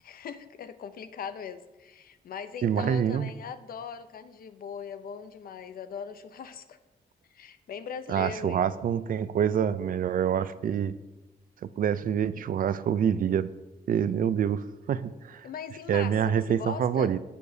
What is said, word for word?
Era complicado mesmo. Mas então eu Imagino. também adoro carne de boi, é bom demais. Adoro churrasco. Bem Ah, brasileiro churrasco mesmo. não tem coisa melhor. Eu acho que se eu pudesse viver de churrasco, eu vivia. Porque, meu Deus, Mas acho e que é a minha massa, você refeição gosta? favorita.